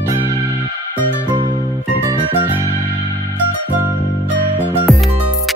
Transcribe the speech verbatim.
(no speech)